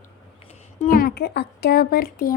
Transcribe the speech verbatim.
ഞങ്ങൾക്ക് October theme